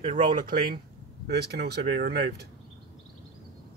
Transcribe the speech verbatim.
the roller clean, but this can also be removed.